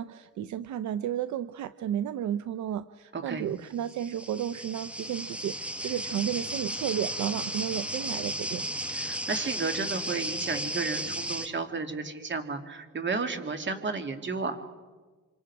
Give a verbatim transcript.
理性判断介入的更快，就没那么容易冲动了。那比如看到现实活动时呢，提醒自己这是常见的心理策略，往往就能冷静下来的决定。那性格真的会影响一个人冲动消费的这个倾向吗？有没有什么相关的研究啊？